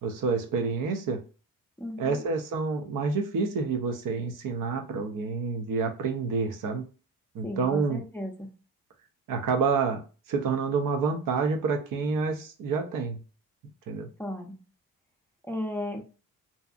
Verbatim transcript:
a sua experiência, Uhum. essas são mais difíceis de você ensinar para alguém, de aprender, sabe. Sim, com Então, certeza. acaba se tornando uma vantagem para quem as já tem, entendeu. Claro. Eh